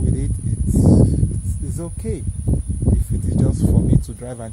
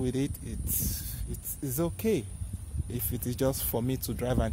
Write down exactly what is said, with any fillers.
with it, it's, it's, it's okay. If it is just for me to drive and